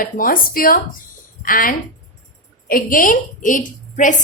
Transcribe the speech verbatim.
atmosphere, and again it presses